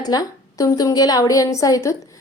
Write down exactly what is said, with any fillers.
तुम तुम गेल आवडी अनुसार हितूत